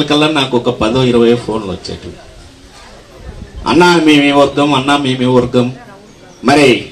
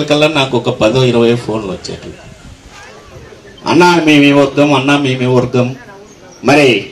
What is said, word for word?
కల్లా నాకు ఒక పదో ఇరవై ఫోన్లు వచ్చేటివి. అన్నా మేమే వద్దాం, అన్నా మేమే వద్దాం. మరి